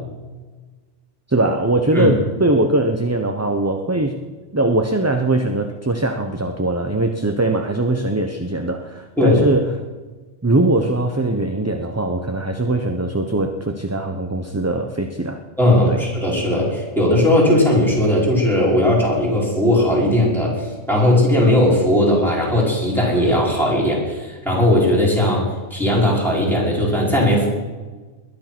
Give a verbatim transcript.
是吧？我觉得嗯，对我个人经验的话，我会，那我现在是会选择做下航比较多了，因为直飞嘛，还是会省点时间的。但对，是如果说要飞得远一点的话，我可能还是会选择说坐坐其他航空公司的飞机啦。嗯，对。是的，是的，有的时候就像你说的，就是我要找一个服务好一点的，然后即便没有服务的话，然后体感也要好一点。然后我觉得像体验感好一点的，就算再没服